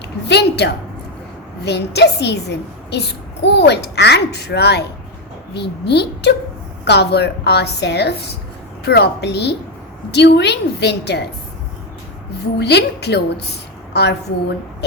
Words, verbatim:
Winter. Winter season is cold and dry. We need to cover ourselves properly during winters. Woolen clothes are worn